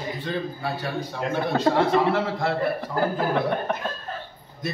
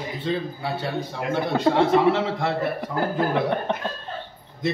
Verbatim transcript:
दूसरे ना चैनल सामने का सामने में था क्या सामने जोड़ लगा